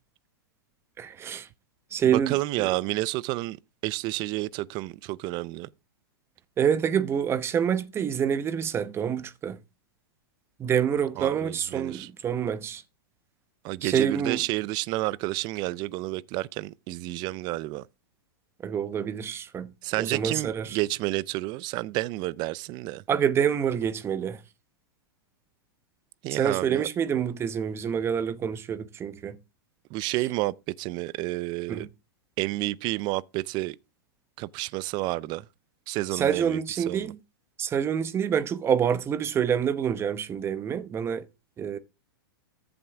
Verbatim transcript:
Şeyde Bakalım ya, Minnesota'nın eşleşeceği takım çok önemli. evet aga, bu akşam maç bir de izlenebilir bir saatte, on buçukta. Denver Oklahoma Abi maçı, son izlenir. son maç. Ha, gece Şey birde şehir dışından arkadaşım gelecek. Onu beklerken izleyeceğim galiba. aga, olabilir bak, o Sence zaman kim sarar. geçmeli turu? Sen Denver dersin de. Aga Denver geçmeli. Ya Sana abi, söylemiş miydim bu tezimi? Bizim agalarla konuşuyorduk çünkü. bu şey muhabbeti mi? Hı. Ee, M V P muhabbeti kapışması vardı. Sezonun Sadece onun M V P'si için olma. değil, sadece onun için değil, ben çok abartılı bir söylemde bulunacağım şimdi emmi. Bana e,